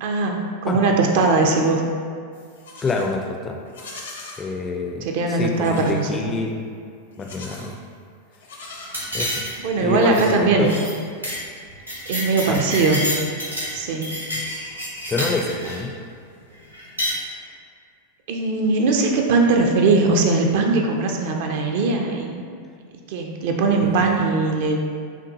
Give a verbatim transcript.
Ah, como una tostada, decimos. Claro, una tostada. Eh, Sería una sí, tostada para de nosotros. chili, mermelada. Eso. Bueno, Y igual acá igual, también es medio parecido. Sí. pero no le hice pan. Eh, no sé a qué pan te referís, o sea, el pan que compras en la panadería y, y que le ponen pan y le